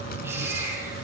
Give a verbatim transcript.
(no speech)